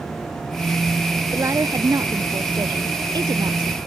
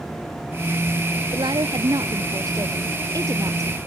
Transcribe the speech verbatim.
The ladder had not been forced open. It did not.